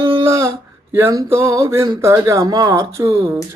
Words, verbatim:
ఎంతో వింతగా మార్చు